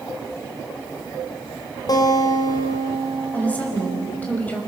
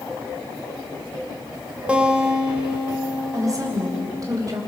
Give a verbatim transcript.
Alessandro, told you.